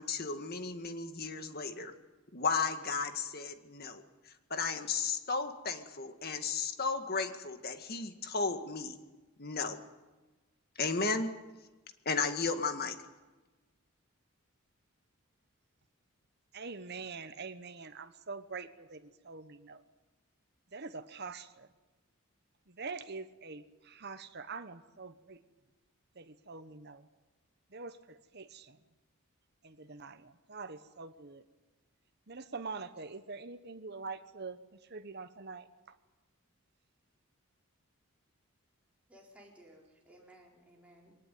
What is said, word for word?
until many, many years later why God said no. But I am so thankful and so grateful that he told me no. Amen. And I yield my mic. Amen. Amen. I'm so grateful that he told me no. That is a posture. That is a posture. I am so grateful that he told me no. There was protection in the denial. God is so good. Minister Monica, is there anything you would like to contribute on tonight? Yes, I do. Amen. Amen.